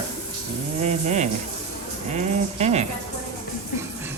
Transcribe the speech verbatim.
Mm-hmm. Mm-hmm.